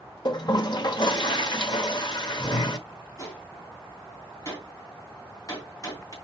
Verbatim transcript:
(no speech)